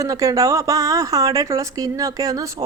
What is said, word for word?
എന്നൊക്കെ ഉണ്ടാവും. അപ്പോൾ ആ ഹാർഡായിട്ടുള്ള സ്കിന്നൊക്കെ ഒന്ന്